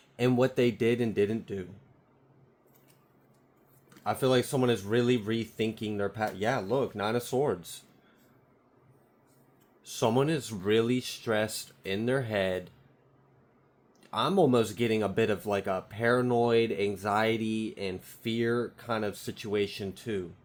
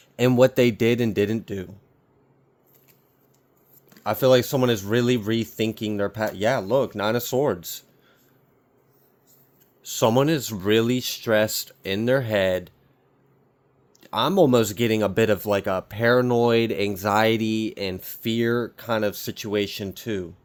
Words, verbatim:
and what they did and didn't do. I feel like someone is really rethinking their path. Yeah, look, Nine of Swords. Someone is really stressed in their head. I'm almost getting a bit of like a paranoid, anxiety, and fear kind of situation too.